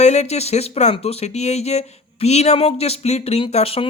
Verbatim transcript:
কয়েলের যে শেষ প্রান্ত সেটি এই যে পি নামক যে স্প্লিট রিং তার সঙ্গে